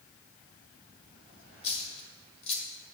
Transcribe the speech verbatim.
(no speech)